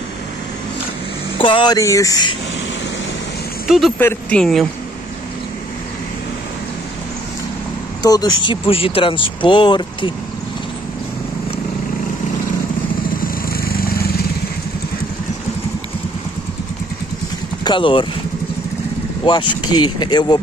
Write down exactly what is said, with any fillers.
Córeos, tudo pertinho. Todos os tipos de transporte. Calor. Eu acho que eu vou